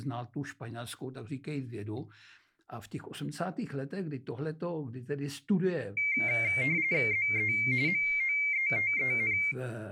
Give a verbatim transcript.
znal tu španělskou, tak říkají, vědu. A v těch osmdesátých letech, kdy tohleto, kdy tedy studuje Henke ve Vídni, tak v